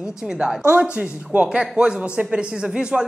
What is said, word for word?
intimidade. Antes de qualquer coisa, você precisa visualizar